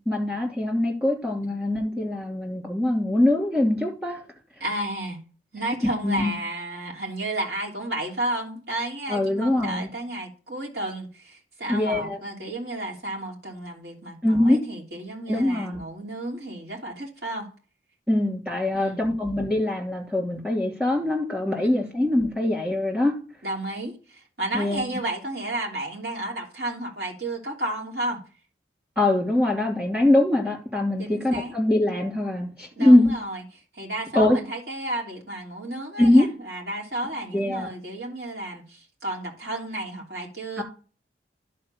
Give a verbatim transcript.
Mình hả? Thì hôm nay cuối tuần à, nên chỉ là mình cũng, a, ngủ nướng thêm một chút á. À, nói chung là Ừm. hình như là ai cũng vậy, phải hông? Tới a, chỉ Ừ, đúng mong đợi rồi. tới ngày cuối tuần sau một Yeah. ờ, kiểu, giống như là, sau một tuần làm việc mệt Ừm mỏi hứm. thì, kiểu, giống như Đúng là, rồi. ngủ nướng thì rất là thích, phải hông? Ừm, tại, ờ, Ừm. trong tuần mình đi làm là thường mình phải dậy sớm lắm, cỡ bảy giờ sáng là mình phải dậy rồi đó. Đồng ý. Mà nói nghe Yeah. như vậy có nghĩa là bạn đang ở độc thân hoặc là chưa có con, phải hông? Ừ, đúng rồi đó, bạn đoán đúng rồi đó, tại mình chỉ Chính có độc xác. thân đi làm thôi à. Đúng rồi, thì đa số Ủa mình thấy cái, a, việc mà ngủ nướng á Ừm nha, hứm. là đa số là những Yeah. người, kiểu, giống như là, còn độc thân này hoặc là chưa